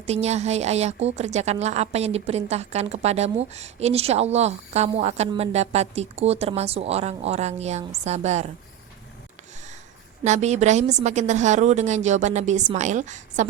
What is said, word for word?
Artinya, hai ayahku, kerjakanlah apa yang diperintahkan kepadamu, insya Allah kamu akan mendapatiku termasuk orang-orang yang sabar. Nabi Ibrahim semakin terharu dengan jawaban Nabi Ismail sampai